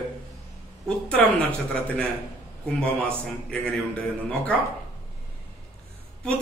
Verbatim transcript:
ഉത്രം നക്ഷത്രത്തിന് കുംഭമാസം എങ്ങനെയുണ്ട് എന്ന് നോക്കാം.